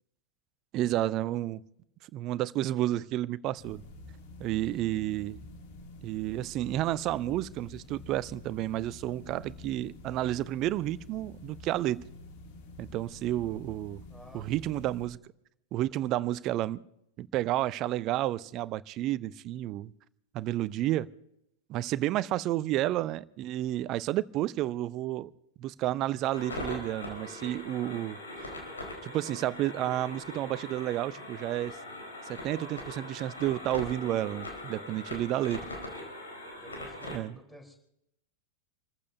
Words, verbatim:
Exato, é um, uma das coisas boas que ele me passou. E, e, e, assim, em relação à música, não sei se tu, tu é assim também, mas eu sou um cara que analisa primeiro o ritmo do que a letra. Então, se o, o, o Ah, ritmo da música, o ritmo da música ela me pegar, eu achar legal, assim, a batida, enfim, o, a melodia, vai ser bem mais fácil eu ouvir ela, né? E aí só depois que eu, eu vou buscar analisar a letra ali dela, né? Mas se o, o- tipo assim, se a, pre- a música tem uma batida legal, tipo, já é setenta, oitenta por cento de chance de eu estar ouvindo ela, né? Independente ali da letra. eu gosto, eu gosto É. muito. Eu tenho,